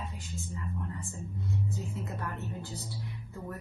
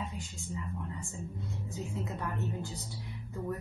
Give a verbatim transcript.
Actually, she's not one us, and as we think about even just the work